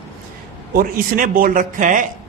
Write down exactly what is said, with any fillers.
और इसने बोल रखा है